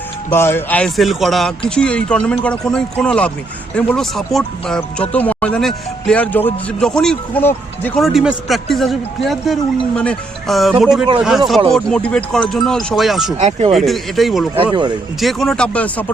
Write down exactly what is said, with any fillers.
বা আইএসএল করা কিছুই, এই টুর্নামেন্ট করা কোনো কোনো লাভ নেই। আমি বলবো সাপোর্ট, যত ময়দানে প্লেয়ার যখনই কোনো যে কোনো টিমের প্র্যাকটিস আছে প্লেয়ারদের মানে মোটিভেট সাপোর্ট মোটিভেট করার জন্য সবাই আসুক, এটাই বলবো। যে কোনো সাপোর্ট